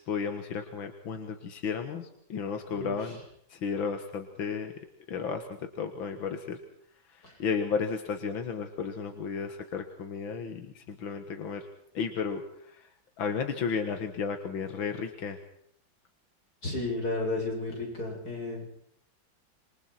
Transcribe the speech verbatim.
podíamos ir a comer cuando quisiéramos y no nos cobraban. Ush. Sí, era bastante, era bastante top a mi parecer. Y había varias estaciones en las cuales uno podía sacar comida y simplemente comer. Ey, pero a mí me han dicho que en Argentina la comida es re rica. Sí, la verdad sí es muy rica. Eh,